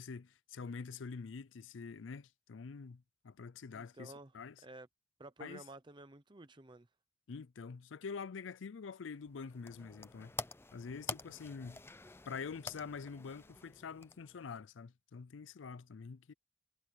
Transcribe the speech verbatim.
se, se aumenta seu limite, se, né? Então, a praticidade que isso Então, traz. é, pra Mas, programar também é muito útil, mano. então, só que o lado negativo, igual eu falei, do banco mesmo, um exemplo, né? Às vezes, tipo assim, para eu não precisar mais ir no banco, foi tirado um funcionário, sabe? Então tem esse lado também que